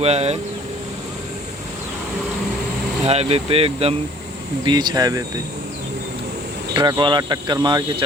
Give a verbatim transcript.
हुआ है हाईवे पे, एकदम बीच हाईवे पे ट्रक वाला टक्कर मार के